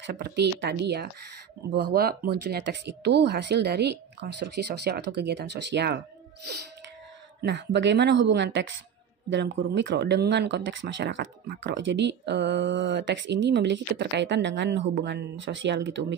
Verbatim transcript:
seperti tadi ya, bahwa munculnya teks itu hasil dari konstruksi sosial atau kegiatan sosial. Nah, bagaimana hubungan teks dalam kurung mikro dengan konteks masyarakat makro? Jadi eh, teks ini memiliki keterkaitan dengan hubungan sosial gitu.